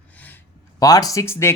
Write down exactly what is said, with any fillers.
part six देख